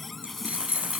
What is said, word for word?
(no speech)